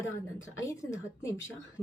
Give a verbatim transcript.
ಅದಾದ ನಂತರ ಐದರಿಂದ ಹತ್ತು ನಿಮಿಷ